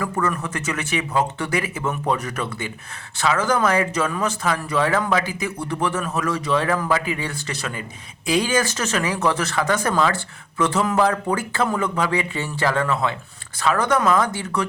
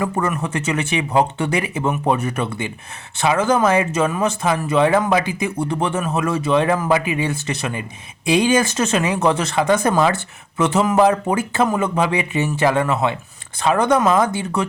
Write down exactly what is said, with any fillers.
পূরণ হতে চলেছে ভক্তদের এবং পর্যটকদের। সারদা মায়ের জন্মস্থান জয়রামবাটিতে উদ্বোধন হলো জয়রামবাটি রেল স্টেশনের। এই রেল স্টেশনে গত সাতাশে মার্চ প্রথমবার পরীক্ষামূলকভাবে ট্রেন চালানো হয়। সারদা মা দীর্ঘ